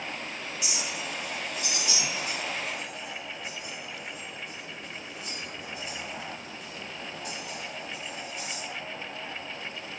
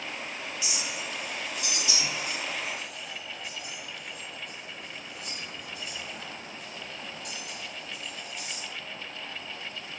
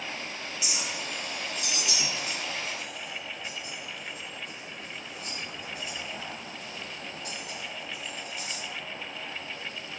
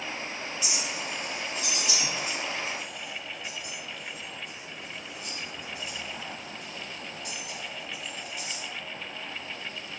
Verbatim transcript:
(no speech)